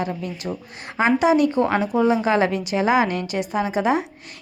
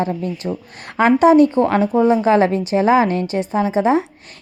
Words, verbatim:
ప్రారంభించు. అంతా నీకు అనుకూలంగా లభించేలా నేను చేస్తాను కదా.